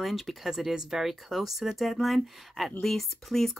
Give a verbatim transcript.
because it is very close to the deadline, at least please